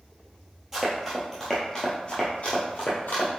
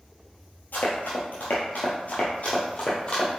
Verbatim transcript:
(no speech)